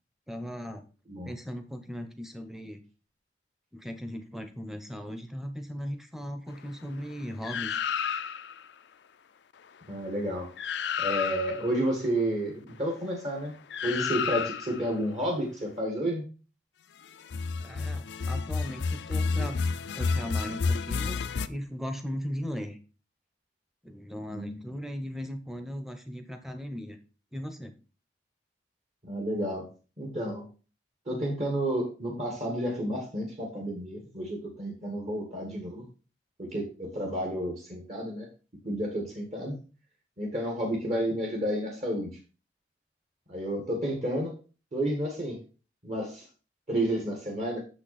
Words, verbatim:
Tava Bom, pensando um pouquinho aqui sobre o que é que a gente pode conversar hoje. Tava pensando a gente falar um pouquinho sobre hobbies. ah, legal. É, hoje você. Então, vou começar, né? Hoje você pratica, você tem algum hobby que você faz hoje? É, atualmente eu, tô tra... eu trabalho um pouquinho e gosto muito de ler. Eu dou uma leitura e de vez em quando eu gosto de ir pra academia. E você? Ah, legal. Então, tô tentando. No passado já fui bastante para academia. Hoje eu tô tentando voltar de novo, porque eu trabalho sentado, né? Fico o dia todo sentado. Então é um hobby que vai me ajudar aí na saúde. Aí eu tô tentando, tô indo assim, umas três vezes na semana.